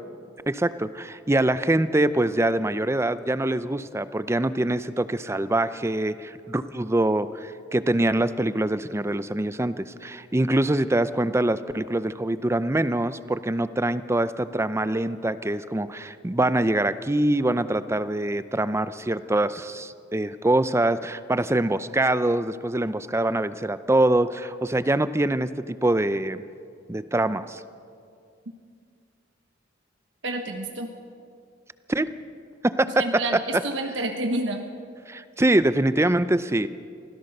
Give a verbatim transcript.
Exacto. Y a la gente, pues ya de mayor edad, ya no les gusta, porque ya no tiene ese toque salvaje, rudo, que tenían las películas del Señor de los Anillos antes. Incluso si te das cuenta, las películas del Hobbit duran menos porque no traen toda esta trama lenta que es como van a llegar aquí, van a tratar de tramar ciertas eh, cosas, van a ser emboscados, después de la emboscada van a vencer a todos. O sea, ya no tienen este tipo de, de tramas. Pero te gustó. Sí. O sea, en plan, estuve entretenida. Sí, definitivamente sí.